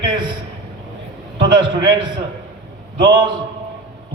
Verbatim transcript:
To the students, those